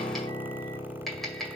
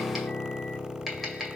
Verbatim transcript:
(no speech)